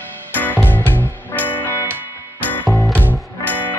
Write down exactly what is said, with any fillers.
(no speech)